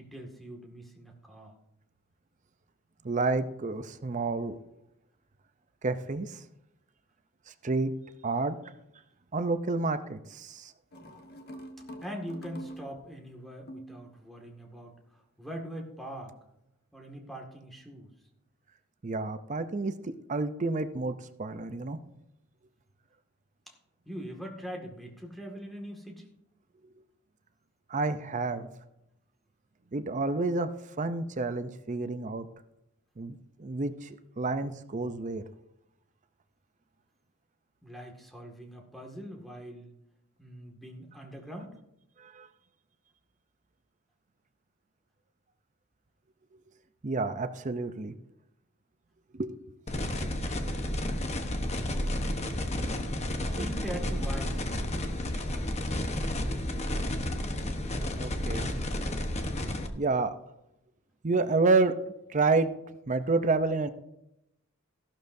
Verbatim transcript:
It tells you to miss in a car. like uh, small cafes, street art, or local markets. And you can stop anywhere without worrying about where do I park or any parking issues. Yeah, parking is the ultimate mood spoiler, you know. You ever tried metro travel in a new city? I have. It always a fun challenge figuring out which lines goes where. Like solving a puzzle while mm, being underground? Yeah, absolutely. That's why Okay. Yeah. You ever tried metro travel in